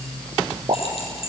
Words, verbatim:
Oh.